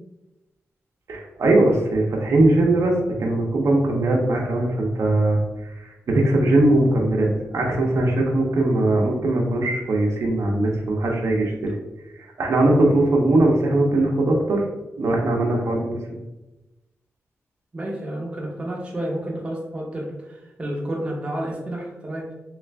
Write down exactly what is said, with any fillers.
ايوه بس فاتحين جيم بس، لكن لما تكون بقى مكملات معاك كمان فانت بتكسب جيم ومكملات، عكس مثلا الشركة ممكن ما ممكن ما يكونوش كويسين مع الناس فمحدش هيجي يشتري. احنا هناخد فلوس مضمونة بس احنا ممكن ناخد اكتر لو احنا عملنا الحوار ده بس. ماشي، انا ممكن اقتنعت شويه، ممكن خلاص نحط ال- الكورنر ده على اسمنا احنا، تمام.